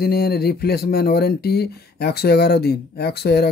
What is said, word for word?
দিনের replacement warranty একশো এগারো দিন একশো